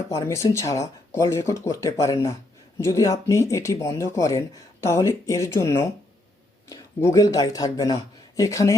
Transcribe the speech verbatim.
Permission ছাড়া call record করতে পারেন না। যদি আপনি এটি বন্ধ করেন তাহলে এর জন্য গুগল দায়ী থাকবে না। এখানে